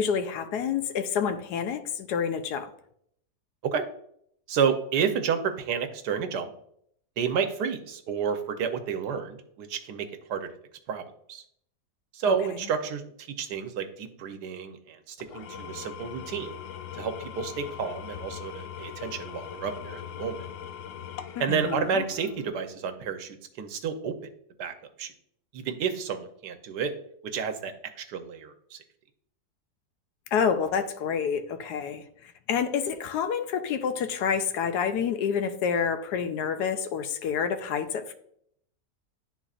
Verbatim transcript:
Usually happens if someone panics during a jump. Okay. So if a jumper panics during a jump, they might freeze or forget what they learned, which can make it harder to fix problems. So Okay. instructors teach things like deep breathing and sticking to a simple routine to help people stay calm and also to pay attention while they're up there in the moment. And then Hmm. automatic safety devices on parachutes can still open the backup chute, even if someone can't do it, which adds that extra layer of safety. Oh, well, that's great. Okay. And is it common for people to try skydiving even if they're pretty nervous or scared of heights at